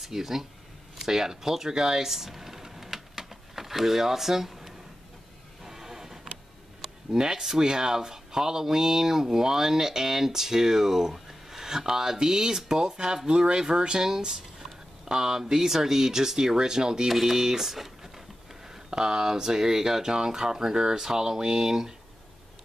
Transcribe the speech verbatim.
Excuse me. So you got the Poltergeist. Really awesome. Next we have Halloween one and two. Uh, these both have Blu-ray versions. Um, these are the just the original D V Ds. Uh, so here you go, John Carpenter's Halloween.